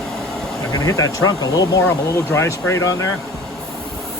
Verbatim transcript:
I'm gonna hit that trunk a little more. I'm a little dry sprayed on there.